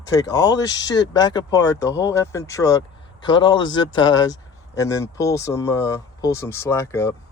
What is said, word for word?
take all this shit back apart, the whole effing truck, cut all the zip ties, and then pull some uh, pull some slack up.